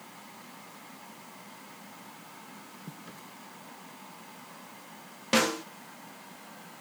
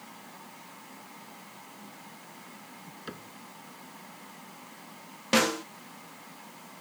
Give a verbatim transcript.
(no speech)